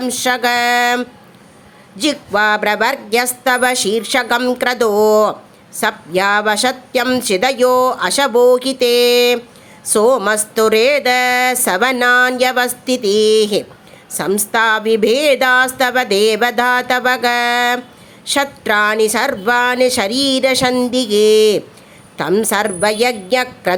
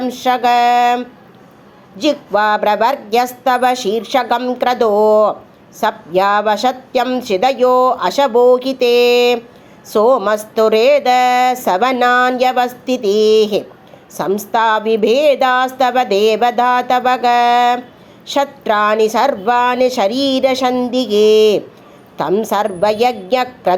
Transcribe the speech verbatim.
जिह्वा प्रवर्ग्यस्तव शीर्षकं क्रदो सप्यावशत्यं शिदयो अशबोहिते सोमस्तुरेद सवनान्यवस्थितिः संस्थाविभेदास्तव देवदातवग शत्राणि सर्वाणि शरीरशन्दिगे तं सर्वयज्ञ